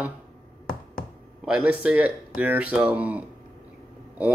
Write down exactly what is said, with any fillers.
like let's say there's some